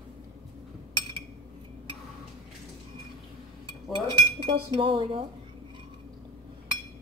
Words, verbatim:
What? Look how small I got.